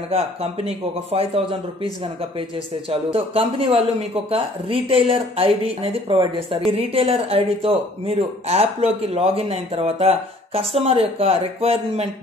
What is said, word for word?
కంపెనీకి ఒక five thousand rupees కనుక పే చేస్తే చాలు. సో కంపెనీ వాళ్ళు మీకు ఒక రీటైలర్ ఐడి అనేది ప్రొవైడ్ చేస్తారు. ఈ రీటైలర్ ఐడితో మీరు యాప్ లోకి లాగిన్ అయిన తర్వాత కస్టమర్ యొక్క రిక్వైర్మెంట్